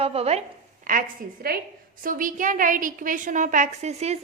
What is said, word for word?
of our axis, right? So we can write equation of axis is